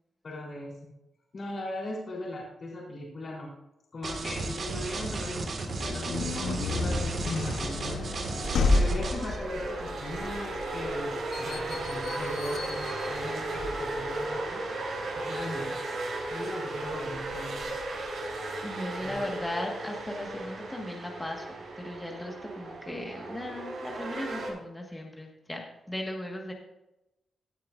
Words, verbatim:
fuera de eso. No, la verdad después de, la, de esa película no. Como que empezaron a ver muchas cosas como que iba a ver en la película. Pero ya que me acabé de cocinar, que ya que compré algunas cosas que se me antojaron, ya no, ya no vuelvo a ver películas. Yo la verdad hasta la segunda también la paso, pero ya el resto como que nah, la primera y la segunda siempre, ya, de los juegos de...